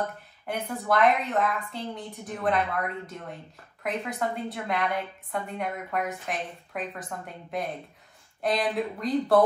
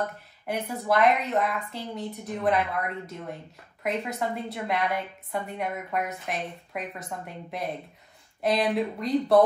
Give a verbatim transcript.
And it says, why are you asking me to do what I'm already doing? Pray for something dramatic, something that requires faith. Pray for something big. And we both